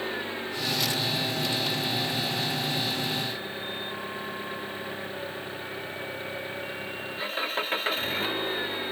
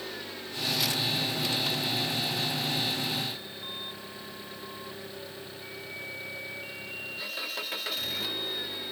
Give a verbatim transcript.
(no speech)